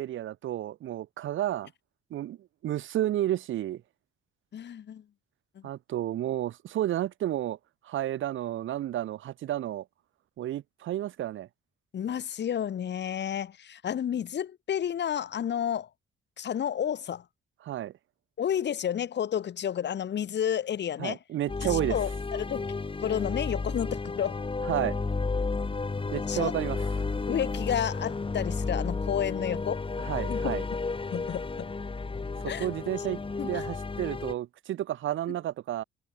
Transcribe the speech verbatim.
エリアだと、もう蚊が、もう無数にいるし、うん。あともう、そうじゃなくても、ハエだの、なんだの、ハチだの、もういっぱいいますからね。いますよね。あの、水っぺりの、あの、蚊の多さ。はい。多いですよね、江東区、中央区、あの、水エリアはい。ね。めっちゃ多いです。橋を渡るところのね、横のところ。はい。めっちゃわかります。植木があったりする、あの公園の横。はい、はい。そこを自転車行って走ってると、口とか鼻の中とか、